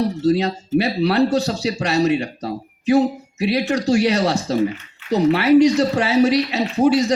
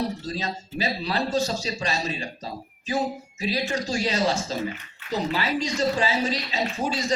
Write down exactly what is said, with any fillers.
दुनिया, मैं मन को सबसे प्राइमरी रखता हूँ। क्यों? क्रिएटर तो ये है वास्तव में। तो mind is the primary and food is the